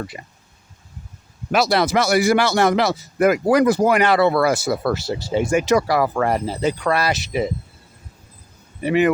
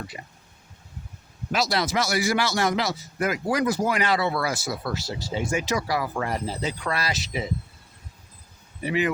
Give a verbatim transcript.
Meltdowns, meltdowns, these are meltdowns, meltdowns. The wind was blowing out over us the first six days. They took off riding it. They crashed it. I mean, it